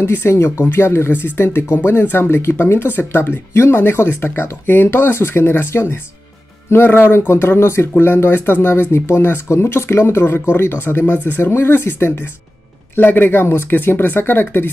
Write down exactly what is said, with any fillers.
Un diseño confiable y resistente con buen ensamble, equipamiento aceptable y un manejo destacado en todas sus generaciones. No es raro encontrarnos circulando a estas naves niponas con muchos kilómetros recorridos, además de ser muy resistentes. Le agregamos que siempre se ha caracterizado